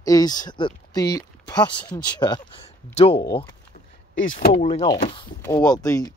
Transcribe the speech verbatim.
is that the passenger door is falling off, or well, the